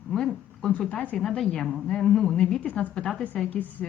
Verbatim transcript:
Ми консультації надаємо. Не, ну, не бійтесь нас питатися якісь